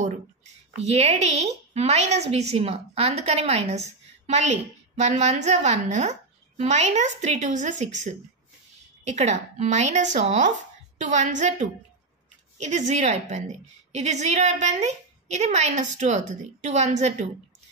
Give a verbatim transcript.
Four. AD minus బీసీమా అందుకని minus. మళ్ళీ one one జా వన్ మైనస్ త్రీ టూ జా సిక్స్. ఇక్కడ మైనస్ ఆఫ్ టూ వన్ జా టూ. ఇది జీరో అయిపోయింది, ఇది జీరో అయిపోయింది, ఇది మైనస్ టూ అవుతుంది. టూ వన్ జా టూ,